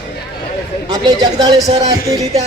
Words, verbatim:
आपले जगदाळे सर असतील,